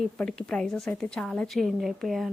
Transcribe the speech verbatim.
ఇప్పటికి ప్రైజెస్ అయితే చాలా చేంజ్ అయిపోయాయి.